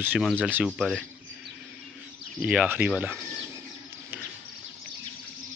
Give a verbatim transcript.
दूसरी मंजिल से ऊपर है, ये आखिरी वाला।